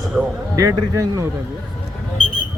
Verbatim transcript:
date रिचेंज नव्हतं ते